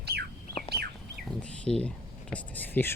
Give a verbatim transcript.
And he just is fish